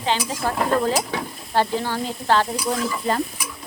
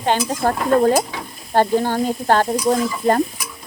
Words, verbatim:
টাইমটা শর্ট ছিল বলে তার জন্য আমি একটু তাড়াতাড়ি করে নিচ্ছিলাম।